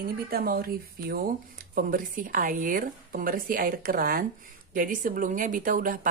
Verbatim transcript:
Ini Bita mau review pembersih air, pembersih air keran. Jadi sebelumnya Bita udah